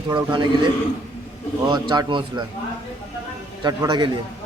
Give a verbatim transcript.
थोड़ा उठाने के लिए और चाट मसाला चटपटा के लिए।